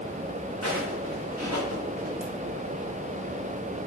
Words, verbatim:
(no speech)